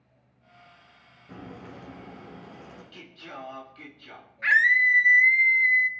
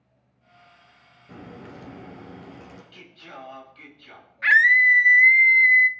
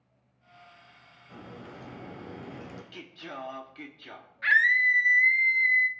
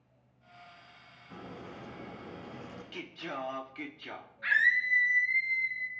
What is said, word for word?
Good job, good job.